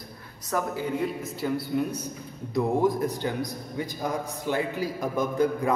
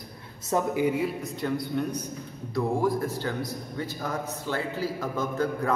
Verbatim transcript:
Subaerial stems means those stems which are slightly above the ground.